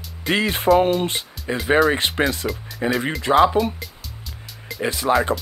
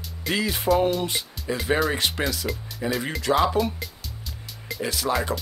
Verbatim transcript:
These foams is very expensive, and if you drop them, it's like a